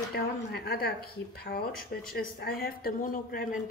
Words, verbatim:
down my other key pouch, which is I have the Monogram and